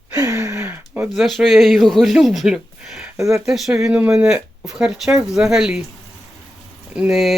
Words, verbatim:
От за що я його люблю. За те, що він у мене в харчах взагалі не